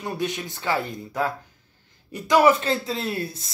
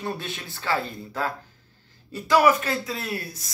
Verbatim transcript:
não deixa eles caírem, tá? Então vai ficar entre